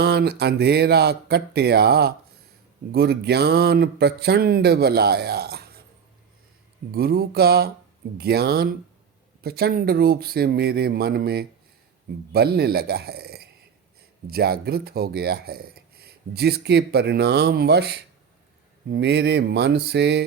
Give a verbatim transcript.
अंधेरा कट्टिया, गुर ज्ञान प्रचंड बलाया। गुरु का ज्ञान प्रचंड रूप से मेरे मन में बलने लगा है, जागृत हो गया है, जिसके परिणामवश मेरे मन से